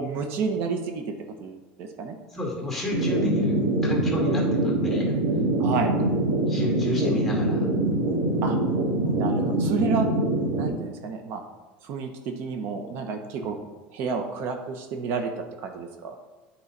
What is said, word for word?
夢中になりすぎてってことですかね。そうですね。もう集中できる環境になってたんで、はい。集中して見ながら。あ、なるほど。それは、なんていうんですかね。まあ、雰囲気的にも、なんか結構部屋を暗くして見られたって感じですか？